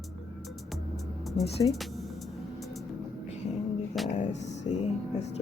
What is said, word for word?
You see? Can you guys see? Let's do